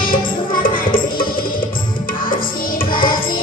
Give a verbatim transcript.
(no speech)